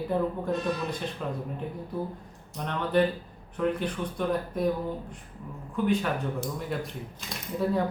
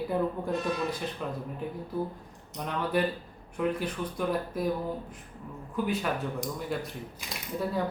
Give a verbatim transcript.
এটার উপকারিতা বলে শেষ করা যাবে না। এটা কিন্তু মানে আমাদের শরীরকে সুস্থ রাখতে এবং খুবই সাহায্য করে ওমেগা থ্রি। এটা নিয়ে